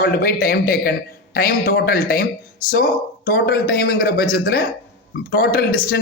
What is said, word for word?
by time taken, time total time. So total time ingara பட்சத்துல total distance